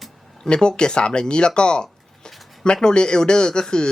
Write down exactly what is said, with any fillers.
ในพวกเกรดสามอะไรอย่างนี้แล้วก็แมกโนเลียเอลเดอร์ก็คือ